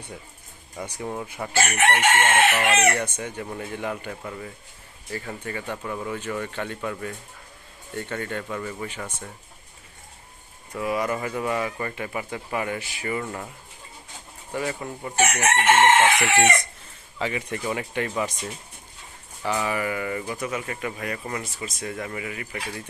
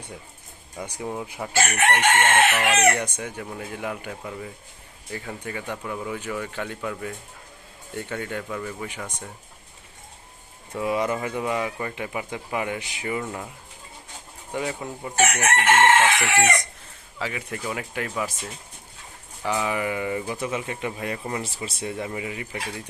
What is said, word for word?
আছে। আজকে মোট সাতটা ডিম পাইছি, আরও পাওয়ার ই আছে, যেমন এই যে লালটায় পারবে এখান থেকে, তারপর আবার ওই যে ওই কালি পারবে, এই কালিটায় পারবে বৈশা আছে। তো আরও হয়তো বা কয়েকটায় পারতে পারে, শিওর না। তবে এখন প্রত্যেক দিন একটু ডিমের পার্সেন্টেজ আগের থেকে অনেকটাই বাড়ছে। আর গতকালকে একটা ভাইয়া কমেন্টস করছে যে আমি এটা রিপ্লাইটা দিতে